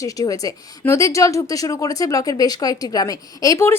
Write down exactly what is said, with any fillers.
সৃষ্টি হয়েছে। নদীর জল ঢুকতে শুরু করেছে ব্লকের বেশ কয়েকটি গ্রামে। এই